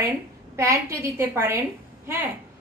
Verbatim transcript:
Pant দিতে পারেন। হ্যাঁ,